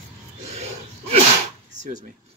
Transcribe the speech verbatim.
Excuse me.